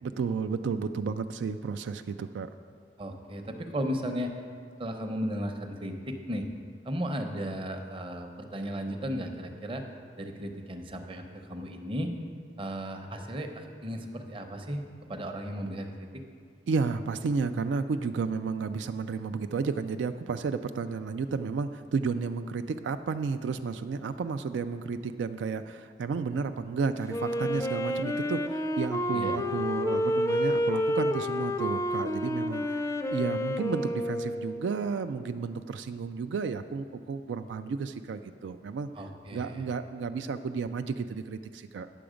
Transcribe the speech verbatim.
Betul betul, butuh banget sih proses gitu, Kak. Oke, tapi kalau misalnya setelah kamu mendengarkan kritik nih, kamu ada, eee, pertanyaan lanjutan nggak kira-kira dari kritik yang disampaikan ke kamu ini, eee, hasilnya ingin seperti apa sih kepada orang yang memberikan kritik? Iya, pastinya karena aku juga memang nggak bisa menerima begitu aja kan, jadi aku pasti ada pertanyaan lanjutan, memang tujuannya mengkritik apa nih? Terus maksudnya apa maksudnya mengkritik dan kayak emang bener apa enggak, cari faktanya segala macam itu tuh yang aku Iya. aku apa namanya, aku lakukan tuh semua tuh, Kak. Jadi memang ya mungkin bentuk defensif juga, mungkin bentuk tersinggung juga ya aku aku kurang paham juga sih, Kak, gitu. Memang nggak Oke. nggak nggak bisa aku diam aja gitu dikritik sih, Kak.